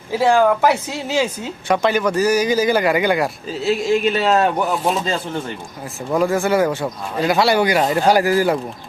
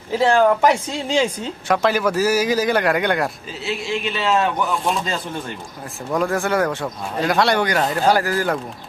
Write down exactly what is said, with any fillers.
এটা পাইছি নিয়ে আইছি সব পাইলে পথে এগুলা এগুলা কার এগুলা কার এইগুলা বলদ দিয়ে চলে যাইব আচ্ছা বলদ দিয়ে চলে যাইব সব এটা ফালাইবো কিরা এটা ফালাইতে দিতে লাগবো